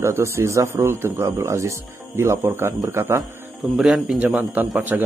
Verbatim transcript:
Datuk Sri Zafrul Tunku Abdul Aziz dilaporkan berkata, pemberian pinjaman tanpa cagar